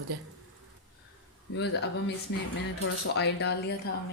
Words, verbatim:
हो जाए। व्यूअर्स अब हम इसमें मैंने थोड़ा सा ऑयल डाल लिया था,